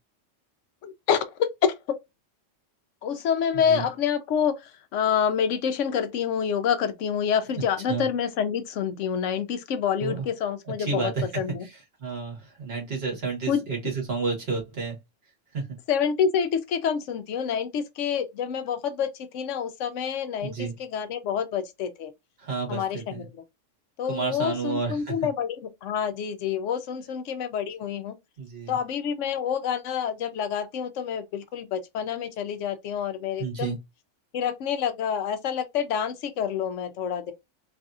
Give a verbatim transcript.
उस समय मैं जी। अपने आप को अ, मेडिटेशन करती हूँ, योगा करती हूँ या फिर अच्छा। ज़्यादातर मैं संगीत सुनती हूँ। नाइंटीज़ के बॉलीवुड ओह! के सॉन्ग्स मुझे अच्छी बात बहुत है। पसंद हैं। हाँ, नाइंटीज़ से सेवेंटीज़, कुछ एटीज़ के सॉन्ग बहुत अच्छे होते हैं। सेवेंटीज़ एटीज़ के कम सुनती हूँ, नाइंटीज़ के जब मैं बहुत बच्ची थी ना, उस समय नाइंटीज़ जी। के गाने बहुत बजते थे, हाँ, हमारे बजते थे। शहर में। तो कुमार वो सानू और सुन-सुन के मैं बड़ी हूँ हाँ, जी, जी, वो सुन-सुन के मैं बड़ी हुई हूँ। तो जी। अभी भी मैं वो गाना जब लगाती हूँ, तो मैं बिल्कुल बचपना में चली जाती हूँ और मैं एकदम जी। थिरकने लगा ऐसा लगता है डांस ही कर लूँ मैं थोड़ा देर।